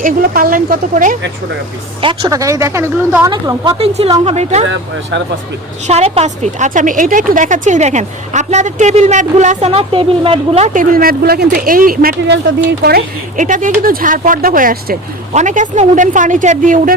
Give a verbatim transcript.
এগুলো পারলাইন কত করে? একশো টাকা পিস। একশো টাকা। এই দেখেন এগুলো কিন্তু অনেক লং। কত ইঞ্চি লং হবে এটা? সাড়ে পাঁচ ফিট। সাড়ে পাঁচ ফিট। আচ্ছা আমি এটা একটু দেখাচ্ছি। এই দেখেন আপনাদের টেবিল ম্যাটগুলো আছে না, টেবিল ম্যাটগুলো টেবিল ম্যাটগুলো কিন্তু এই ম্যাটেরিয়ালটা দিয়ে করে। এটা দিয়ে কিন্তু ঝাড় পর্দা হয়ে আসছে। অনেক আছে না উডেন ফার্নিচার দিয়ে, উডেন